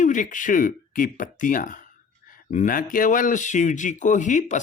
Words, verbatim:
वृक्ष की पत्तियां न केवल शिव जी को ही पसंद